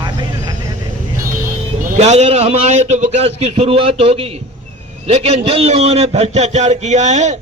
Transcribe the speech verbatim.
कि अगर हम आए तो विकास की शुरुआत होगी, लेकिन जिन लोगों ने भ्रष्टाचार किया है